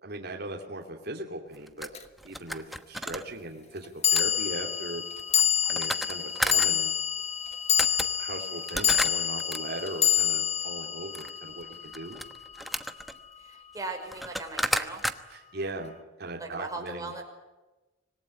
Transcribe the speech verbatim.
I mean, I know that's more of a physical pain, but even with stretching and physical therapy after, I mean, it's kind of a common household thing, falling off a ladder or kind of falling over, kind of what you can do. Yeah, you mean like on my channel? Yeah, kind of like documenting.